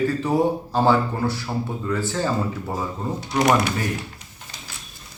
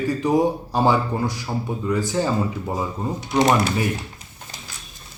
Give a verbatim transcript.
ব্যতীত আমার কোনো সম্পদ রয়েছে এমনটি বলার কোনো প্রমাণ নেই।